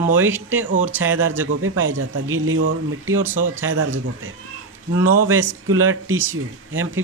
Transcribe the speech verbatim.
Moist और छायादार जगहों पे पाया जाता है, गीली और मिट्टी और छायादार जगहों पे। No vascular tissue,